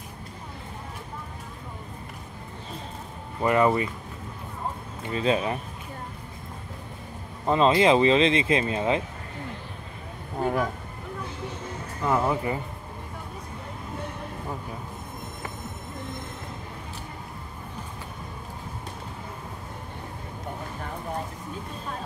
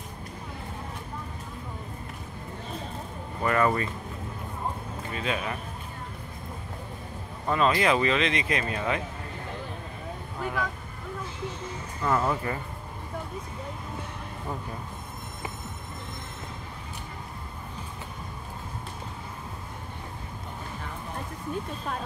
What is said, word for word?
Where are we? We're there, huh? Oh no, yeah, we already came here, right? Oh, right. Ah, okay. Okay. Need to find